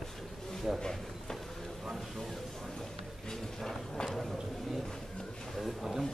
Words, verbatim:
Siapa?